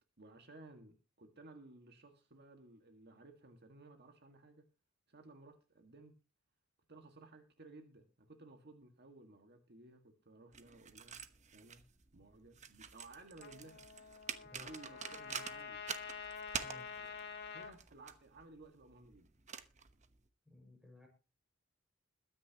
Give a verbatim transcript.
وعشان كنت انا الشخص بقى اللي عارفها من سنتين وهي ما تعرفش عني حاجه، ساعه لما رحت اتقدمت كنت انا خسران حاجات كتيره جدا. انا كنت المفروض من اول ما اعجبت بيها كنت اروح لها واقول لها انا معجب بيك، او على الاقل بقول لها هنا العامل الوقت بقى مهم جدا.